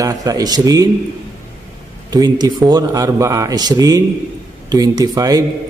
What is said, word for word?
ثلاثة وعشرين twenty-four أربعة وعشرين twenty-five